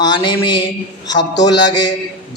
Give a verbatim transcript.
आने में हफ्तों लगे।